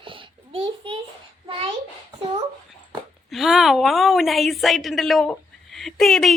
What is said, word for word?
This is my soup. Ah, wow, nice ആയിട്ടുണ്ടല്ലോ.